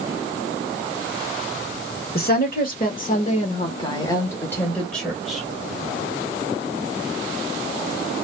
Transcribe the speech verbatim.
The senator spent Sunday in Hawkeye and attended church.